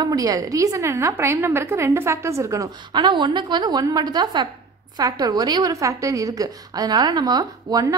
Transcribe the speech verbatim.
முடியாது. ரீசன் என்னன்னா பிரைம் நம்பருக்கு ரெண்டு ஃபேக்டர்ஸ் இருக்கணும். ஆனா ஒன்னுக்கு வந்து ஒன் மட்டும் தான் ஃபேக்டர், ஒரே ஒரு ஃபேக்டர் இருக்கு. அதனால நம்ம ஒன்னை